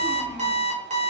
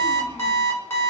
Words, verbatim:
(no speech)